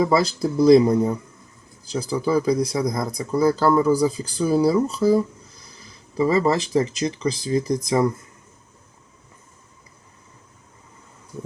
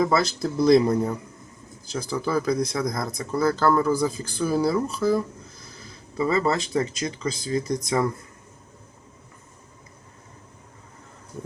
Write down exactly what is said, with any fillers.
Ви бачите блимання з частотою п'ятдесят герц. Коли я камеру зафіксую і не рухаю, то ви бачите, як чітко світиться